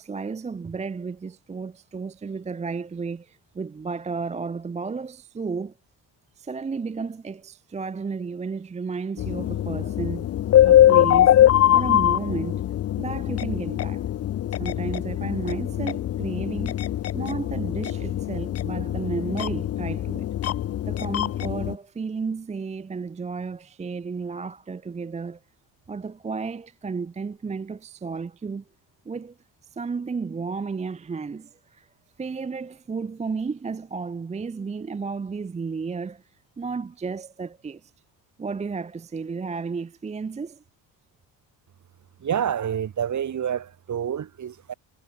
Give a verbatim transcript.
slice of bread which is toast, toasted with the right way with butter or with a bowl of soup suddenly becomes extraordinary when it reminds you of a person, a place, or a moment that you can get back. Sometimes I find myself craving not the dish itself but the memory tied to it. The comfort of feeling safe and the joy of sharing laughter together, or the quiet contentment of solitude with something warm in your hands. Favorite food for me has always been about these layers, not just the taste. What do you have to say? Do you have any experiences? Yeah, eh, the way you have told is